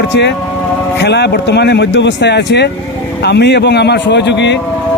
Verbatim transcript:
করছে, খেলা বর্তমানে মধ্যাবস্থায় আছে। আমি এবং আমার সহযোগী